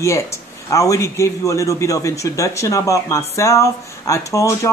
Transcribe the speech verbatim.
Yet I already gave you a little bit of introduction about myself. I told y'all